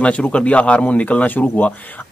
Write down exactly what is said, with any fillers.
शुरू कर दिया, हार्मोन निकलना शुरू हुआ।